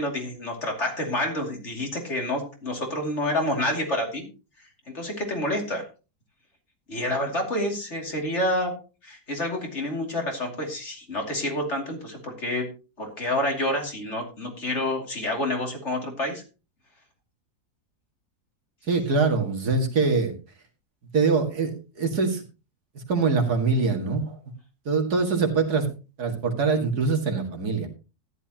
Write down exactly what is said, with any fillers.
nos, nos trataste mal, nos dijiste que no, nosotros no éramos nadie para ti. Entonces, ¿qué te molesta? Y la verdad, pues, sería, es algo que tiene mucha razón, pues, si no te sirvo tanto, entonces, ¿por qué, por qué ahora lloras si no, no quiero, si hago negocio con otro país? Sí, claro, pues es que, te digo, e- esto es, es como en la familia, ¿no? Todo, todo eso se puede tras- transportar incluso hasta en la familia.